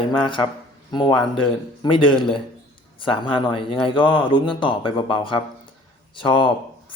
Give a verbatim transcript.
มากครับเมื่อวานเดินไม่เดินเลยสามฮานอยยังไงก็ลุ้นกันต่อไปเบาๆครับชอบ